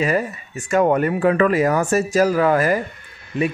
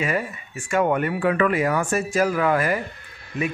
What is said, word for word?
है इसका volume control यहाँ से चल रहा है,